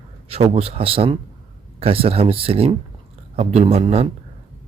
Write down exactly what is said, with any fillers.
সবুজ হাসান, কায়সার হামিদ সেলিম, আব্দুল মান্নান,